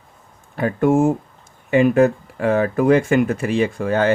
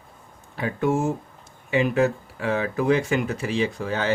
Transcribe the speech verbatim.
two into two x into three x हो या